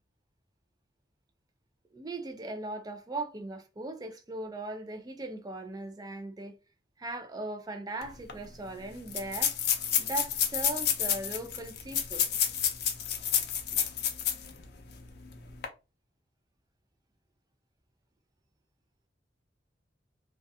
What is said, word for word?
We did a lot of walking, of course, explored all the hidden corners, and they have a fantastic restaurant there that serves uh, local seafood.